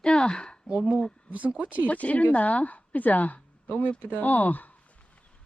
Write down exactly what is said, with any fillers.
야, 뭐, 뭐, 무슨 꽃이 꽃이 이렇게 이랬나? 그죠? 너무 예쁘다. 어.